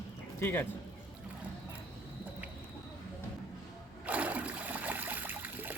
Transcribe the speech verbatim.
ঠিক আছে।